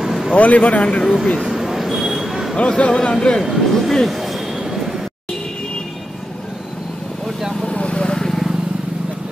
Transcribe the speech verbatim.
Only for one hundred rupees. Hello sir, one hundred rupees.